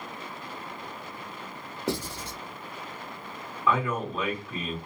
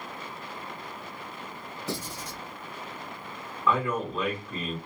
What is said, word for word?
I don't like being